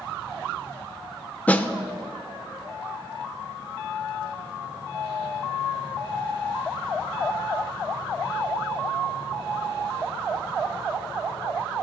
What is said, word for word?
(no speech)